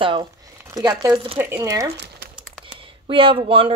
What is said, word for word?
So we got those to put in there. We have Wander